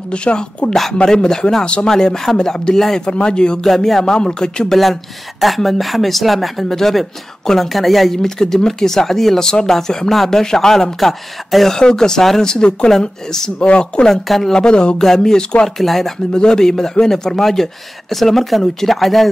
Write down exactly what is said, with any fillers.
muqdisho ku dhaxmaray madaxweynaha Soomaaliya Maxamed Cabdullaahi Farmaajo iyo hogaamiyaha maamulka Jubbaland Axmed Maxamed Islaam Axmed Madoobe. kulankan ayaa yimid kadib markii saacadihii la soo dhaafay xubnaha beesha caalamka ay xoog saareen sidii kulan kulankan labada hogaamiye isku arki lahayd Axmed Madoobe iyo madaxweyne Farmaajo isla markaana uu jiray cadaadis